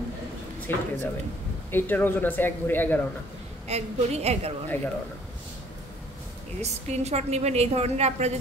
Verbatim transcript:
Set হয়ে যাবে। এইটার ওজন আছে এক ভরি এগারো আনা, এক ভরি এগারো আনা এগারো আনা। এই স্ক্রিনশট নেবেন। এই ধরনের আপনারা